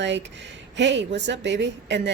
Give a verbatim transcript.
like, hey, what's up, baby? And then